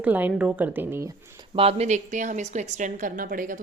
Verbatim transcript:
Line draw कर देनी है। बाद में देखते हैं हमें इसको एक्सटेंड करना पड़ेगा तो